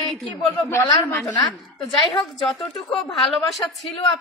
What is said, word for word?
কি বলবো বলার মতো না। তো যাই হোক, যতটুকু ভালোবাসা ছিল